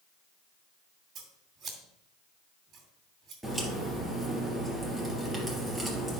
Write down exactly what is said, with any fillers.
(no speech)